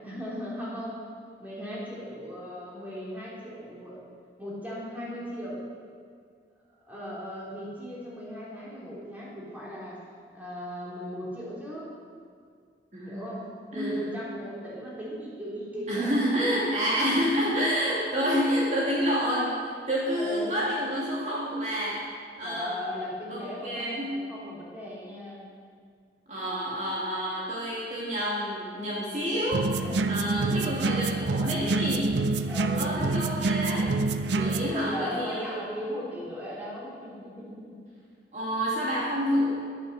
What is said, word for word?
Không, mười hai triệu, ờ, mười hai triệu một trăm hai mươi triệu, ờ, ờ, thì chia cho mười hai tháng là mỗi tháng cũng phải là uh, mười một triệu chứ, hiểu không? Mười phần trăm của một tỷ mà tính gì kiểu gì kỳ vậy? À, tôi tôi tính lộn, tôi cứ Ừ, bớt đi một con số không của bà. Ờ, trời ơi, làm kinh tế ok. mà bớt con số không là vấn đề nha. Ờ, ờ, ờ, tôi tôi nhầm nhầm xíu. Ờ, thế còn vậy là cũng ổn đấy chứ nhỉ? Ờ, thế ok đấy. Vậy Bây hả? Vậy giờ thì quan trọng là kiếm một tỷ rưỡi ở đâu. ờ, sao bà không thử